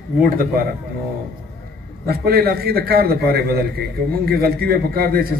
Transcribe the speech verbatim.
ووټ دپاره. نو د خپل علاقې د کار دپاره یې بدل کړئ. که مونږ کې غلطي وی په کار دی چې